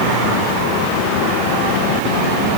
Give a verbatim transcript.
(no speech)